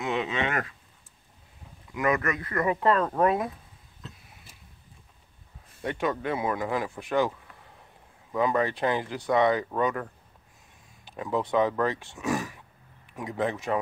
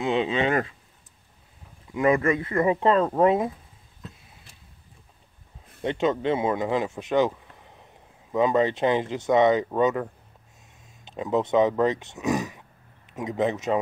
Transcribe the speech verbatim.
Look, man, there's no drug. You see the whole car rolling? They took them more than a hundred for sure. But I'm ready to change this side rotor and both side brakes and get back with y'all.